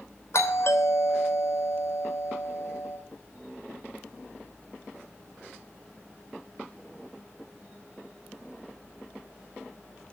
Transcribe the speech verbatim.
(no speech)